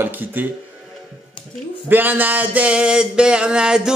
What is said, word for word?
le quitter. Bernadette, Bernadou.